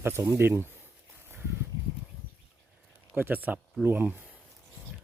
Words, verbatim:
ผสมดินก็จะสับรวม